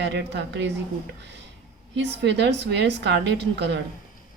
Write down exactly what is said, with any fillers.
Parrot था, crazy good. His feathers where Scarlett in colour,